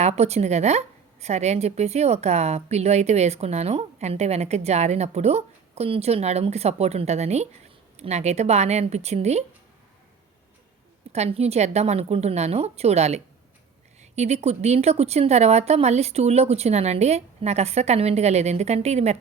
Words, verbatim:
Gap వచ్చింది కదా, సరే అని చెప్పేసి ఒక పిల్లో అయితే వేసుకున్నాను. అంటే వెనక్కి జారినప్పుడు కొంచెం నడుముకి సపోర్ట్ ఉంటుందని. నాకైతే బాగానే అనిపించింది. కంటిన్యూ చేద్దాం అనుకుంటున్నాను, చూడాలి. ఇది కు దీంట్లో కూర్చున్న తర్వాత మళ్ళీ స్టూల్లో కూర్చున్నానండి. నాకు అస్సలు కన్వీనియంట్గా లేదు, ఎందుకంటే ఇది